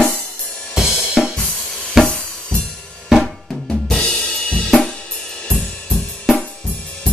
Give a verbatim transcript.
(no speech)